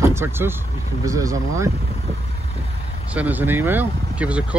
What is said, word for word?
contact us. You can visit us online, send us an email, give us a call.